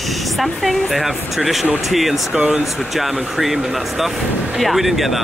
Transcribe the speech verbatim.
some things. They have traditional tea and scones with jam and cream and that stuff. Yeah. But we didn't get that.